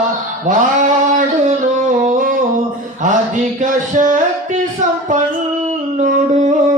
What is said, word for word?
వాడును అధిక శక్తి సంపన్నుడు.